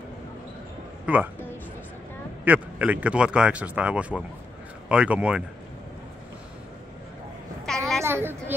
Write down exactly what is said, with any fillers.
Hyvä. Jep, eli tuhatkahdeksansataa hevosvoimaa. Aikamoinen.